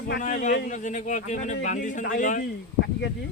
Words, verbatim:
বনাই বা আপোনাৰ যেনেকুৱাকে মানে বান্ধি চান্ধি লয় কাটি কাটি